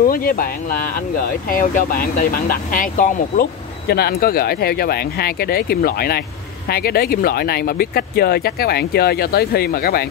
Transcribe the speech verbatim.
Hứa với bạn là anh gửi theo cho bạn, tại vì bạn đặt hai con một lúc cho nên anh có gửi theo cho bạn hai cái đế kim loại này. Hai cái đế kim loại này mà biết cách chơi chắc các bạn chơi cho tới khi mà các bạn